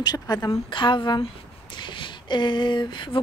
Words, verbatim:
Przepadam. Kawa. Yy, w